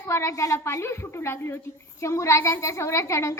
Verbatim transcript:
स्वराज्याला पालवी फुटू लागली होती. शंभू राजांच्या स्वराज्यानं